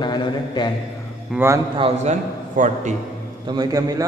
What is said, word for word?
Nine hundred ten one thousand forty. तो हमें क्या मिला